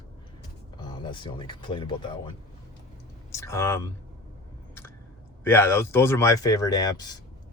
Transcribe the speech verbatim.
Um, that's the only complaint about that one. Um, yeah, those those are my favorite amps.